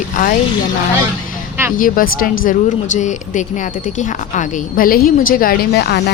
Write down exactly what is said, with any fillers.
आए या ना आए, ये बस स्टैंड ज़रूर मुझे देखने आते थे कि हाँ आ गई, भले ही मुझे गाड़ी में आना